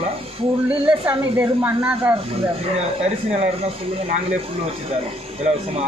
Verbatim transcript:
புல் இல்லை சாமி வெறும் மண்ணாக தான் இருக்குது. தரிசு நிலம் இருந்தால் சொல்லுங்கள், நாங்களே புல் வச்சு தரோம் இலவசமாக.